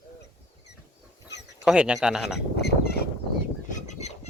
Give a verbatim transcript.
เขาเห็นยังกันนะฮะ